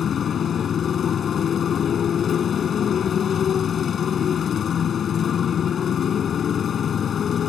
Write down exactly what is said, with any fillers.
(no speech)